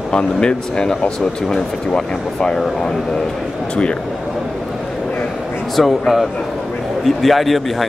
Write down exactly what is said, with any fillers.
on the mids, and also a two hundred fifty watt amplifier on the tweeter. So uh, the, the idea behind